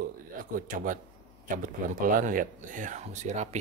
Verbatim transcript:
aku coba cabut pelan-pelan, lihat ya mesti rapi.